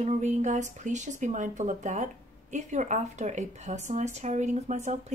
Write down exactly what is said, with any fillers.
reading, guys, please just be mindful of that. If you're after a personalized tarot reading with myself, please